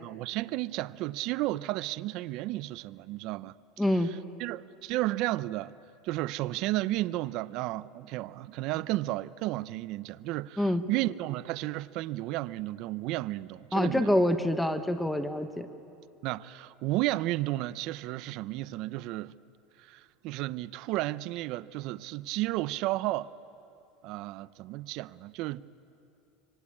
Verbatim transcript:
嗯，我先跟你讲，就肌肉它的形成原理是什么，你知道吗？嗯肌肉肌肉是这样子的，就是首先呢，运动咱们啊，OK 啊，可能要更早更往前一点讲，就是嗯，运动呢，它其实分有氧运动跟无氧运动，这啊，个你这个我知道，这个我了解。那无氧运动呢，其实是什么意思呢？就是就是你突然经历一个，就是是肌肉消耗，啊、怎么讲呢？就是